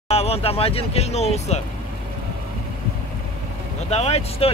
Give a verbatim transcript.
А, вон там один кильнулся. Ну давайте, что ли.